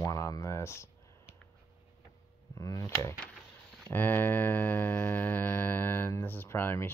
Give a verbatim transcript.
one on this. Okay. And this is probably me